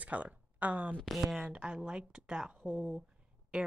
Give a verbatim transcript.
color. Um, and I liked that whole